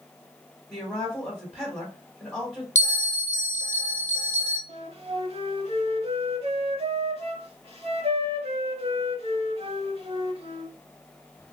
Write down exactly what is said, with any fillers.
The arrival of the peddler had altered